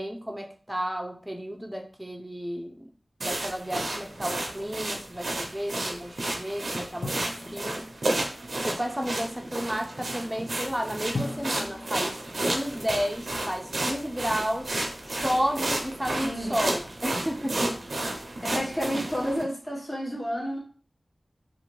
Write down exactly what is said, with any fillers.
como é que tá o período daquele, daquela viagem, como é que tá o clima, se vai chover, se não vai chover, se vai estar muito frio. E com essa mudança climática também, sei lá, na mesma semana faz menos dez, faz quinze graus, chove e faz muito sol. É praticamente todas as estações do ano